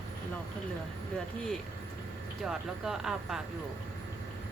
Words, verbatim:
รอขึ้นเรือเรือที่จอดแล้วก็อ้าปากอยู่